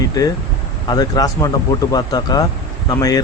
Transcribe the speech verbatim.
அதை கிராஸ் மட்டம் போட்டு பார்த்தாக்கா நம்ம